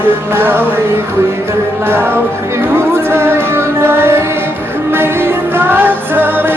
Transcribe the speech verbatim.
กันแล้วไม่คุยกันแล้วไม่รู้เธออยู่ไหนไม่รักเธอ